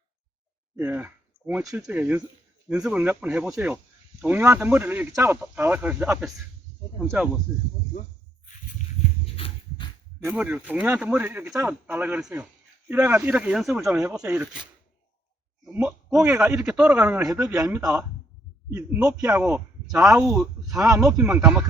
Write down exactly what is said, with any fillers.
예, 공을 칠 적에 연습, 연습을 몇 번 해보세요. 동료한테 머리를 이렇게 잡아 달라 그래서 앞에서 한번 잡아보세요. 내 머리를 동료한테 머리를 이렇게 잡아 달라 그랬어요. 이래가지고 이렇게 연습을 좀 해보세요. 이렇게 뭐, 고개가 이렇게 돌아가는 건 헤드업이 아닙니다. 이 높이하고 좌우 상하 높이만 가면